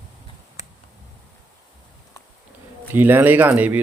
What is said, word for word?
ဒီလမ်းလေးကနေပြီး